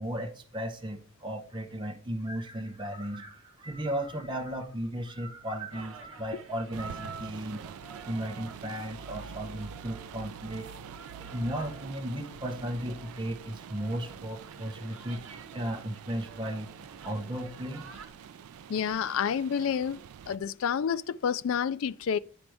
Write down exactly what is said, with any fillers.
more expressive, cooperative, and emotionally balanced. So they also develop leadership qualities like organizing teams, inviting friends, or solving group conflict. In your opinion, which personality trait is most po- positively uh, influenced by outdoor play? Yeah, I believe uh, the strongest personality trait